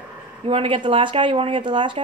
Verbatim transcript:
You want to get the last guy? You want to get the last guy?